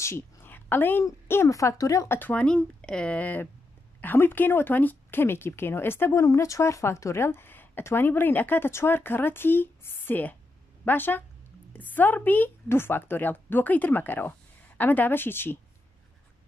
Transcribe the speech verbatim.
چی ئەڵێن ئێمە فاکتۆریال ئەتوانین هەمووی بکەینەوە ئەتوانی کەمێکی بکەینەوە ئێستا بۆ نمونە چوار فاکتۆریال ئەتوانی بڵین ئەکاتە چوار کەڕەتی سێ باشە زەربی دوو فاکتۆریال دووەکەی تر مەکەرەوە ئەمە دابەشی چی